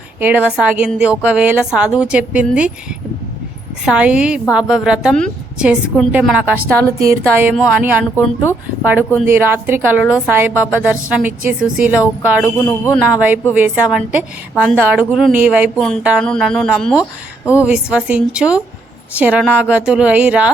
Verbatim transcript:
ఏడవసాగింది. ఒకవేళ సాధువు చెప్పింది సాయి బాబా వ్రతం చేసుకుంటే మన కష్టాలు తీరుతాయేమో అని అనుకుంటూ పడుకుంది. రాత్రి కలలో సాయిబాబా దర్శనం ఇచ్చి, సుశీల, ఒక్క అడుగు నువ్వు నా వైపు వేశావంటే వంద అడుగులు నీ వైపు ఉంటాను, నన్ను నమ్ము, విశ్వసించు, శరణాగతులు అయి రా